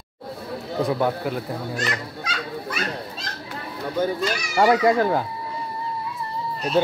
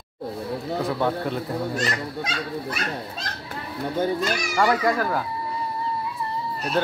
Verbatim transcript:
तो सब बात कर लेते हैं। हाँ भाई क्या चल रहा है?